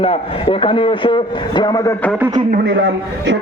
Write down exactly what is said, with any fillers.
না, এখানে এসে যে আমাদের জ্যোতি চিহ্ন নিলাম